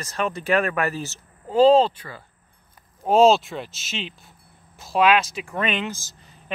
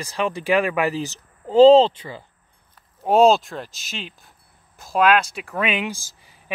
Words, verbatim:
is held together by these ultra, ultra cheap plastic rings.